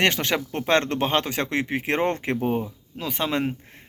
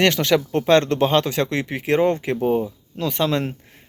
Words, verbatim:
Звісно, ще попереду багато всякої пікіровки, бо ну, саме